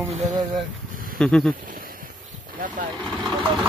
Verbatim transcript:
Bye-bye.